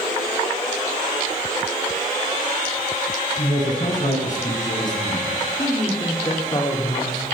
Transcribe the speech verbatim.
You know, the point I was speaking, who do you think that fellow was?